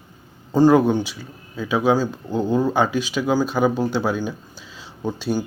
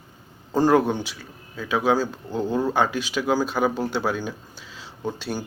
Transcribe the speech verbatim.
অন্যরকম ছিল। এটাকে আমি ওর আর্টিস্টটাকেও আমি খারাপ বলতে পারি না, ওর থিঙ্ক